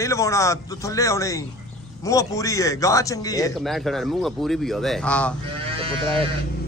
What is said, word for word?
लवाना तो थले आने मुंह पूरी है गां चंगी है एक मैं मुंह पूरी भी होवे हां तो पुत्रा